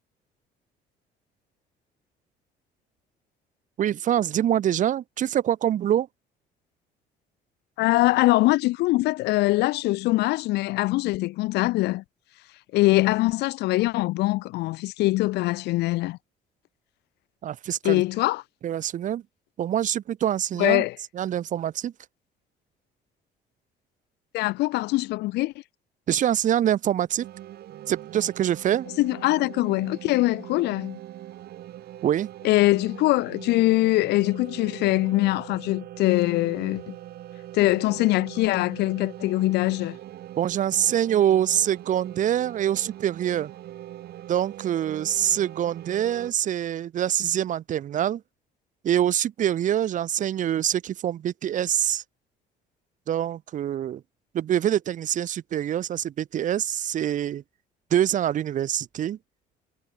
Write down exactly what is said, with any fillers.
Oui, France, dis-moi déjà, tu fais quoi comme boulot? Euh, alors moi, du coup, en fait, euh, là, je suis au chômage, mais avant, j'étais comptable. Et avant ça, je travaillais en banque, en fiscalité opérationnelle. En fiscalité Et toi? opérationnelle. Pour moi, je suis plutôt enseignant, Ouais. enseignant d'informatique. C'est un quoi, pardon, j'ai pas compris. Je suis enseignant d'informatique. C'est plutôt ce que je fais. C'est- Ah, d'accord, ouais. Ok, ouais, cool. Oui. Et du coup, euh, tu, et du coup, tu fais combien? Enfin, tu t'es, t'es- t'enseignes à qui, à quelle catégorie d'âge? Bon, j'enseigne au secondaire et au supérieur. Donc, euh, secondaire, c'est de la sixième en terminale. Et au supérieur, j'enseigne euh, ceux qui font B T S. Donc, euh, le brevet de technicien supérieur, ça c'est B T S, c'est deux ans à l'université.